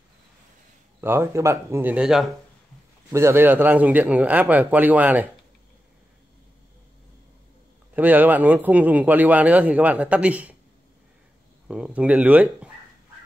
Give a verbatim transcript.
Đó, các bạn nhìn thấy chưa? Bây giờ đây là tôi đang dùng điện áp Qualiwa này. Thế bây giờ các bạn muốn không dùng Qualiwa nữa thì các bạn phải tắt đi. Dùng điện lưới.